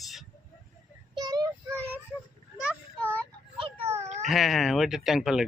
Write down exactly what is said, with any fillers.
হ্যাঁ হ্যাঁ ওইটা ট্যাঙ্ক ফেলে